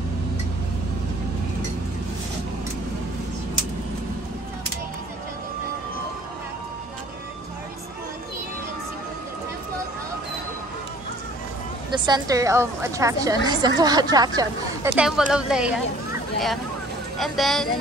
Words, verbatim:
The center of attraction, center of attraction, the Temple of Leia. Yeah. yeah. And then